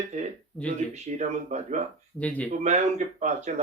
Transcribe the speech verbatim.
थे ज्योति बशीर अहमद बाजवा जी जी, तो मैं उनके पास चला